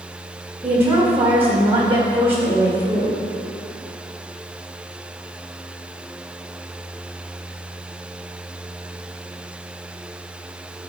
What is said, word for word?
The internal fires have not yet forced their way through.